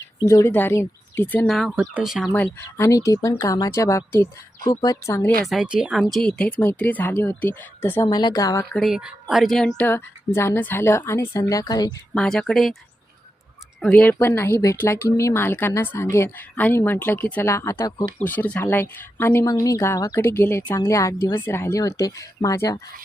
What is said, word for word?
जोडीदारीन. तिचं नाव होतं श्यामल आणि ती पण कामाच्या बाबतीत खूपच चांगली असायची. आमची इथेच मैत्री झाली होती. तसं मला गावाकडे अर्जंट जाणं झालं आणि संध्याकाळी माझ्याकडे वेळ पण नाही भेटला की मी मालकांना सांगेन आणि म्हटलं की चला आता खूप उशीर झाला आहे आणि मग मी गावाकडे गेले. चांगले आठ दिवस राहिले होते. माझ्या